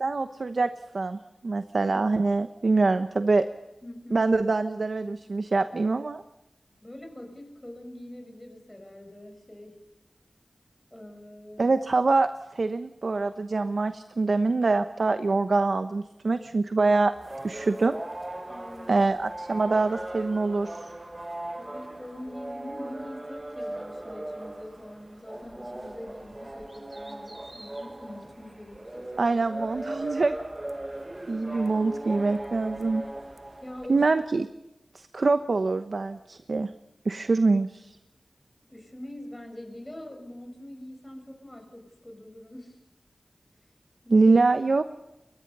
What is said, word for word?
Sen oturacaksın mesela hani bilmiyorum tabii Hı hı. ben de daha önce denemedim şimdi şey yapmayayım ama Böyle hafif kalın giyinebiliriz herhalde. Şey, eee, evet hava serin bu arada camımı açtım demin de hatta yorgan aldım üstüme çünkü bayağı üşüdüm. Ee, aynen. Akşama daha da serin olur. Evet, kalın giyinir, ne giysek ki başka içimize tam. Zaten içimize giyecek şeyimiz kalmayacak sanırım. Montumuzu giyeceğiz. Aynen mont olacak. İyi bir mont giymek lazım. Ya Bilmem ki crop olur belki. Üşür müyüz? üşümeyiz bence. Lila montumu giysem çok mu arka kuşko dururum? Lila yok.